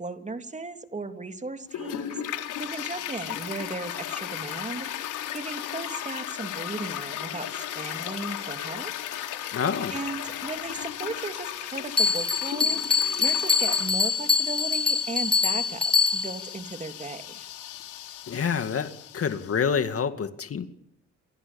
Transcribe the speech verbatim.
float nurses or resource teams who can jump in where there's extra demand, giving full staff some breathing room without scrambling for help. Oh, And when they support their just part of the workflow, nurses get more flexibility and backup built into their day. yeah, that could really help with team